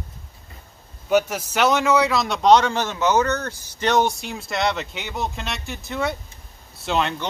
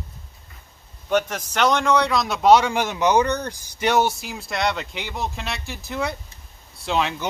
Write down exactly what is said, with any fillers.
But the solenoid on the bottom of the motor still seems to have a cable connected to it. So I'm going